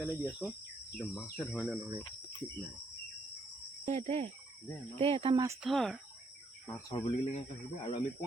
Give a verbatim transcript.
ले दियासो एकदम माছে ধরে না ধরে ঠিক নাই দে দে দে দে এটা মাছ ধর মাছ ধর বুলি লাগে কইবি আৰু আমি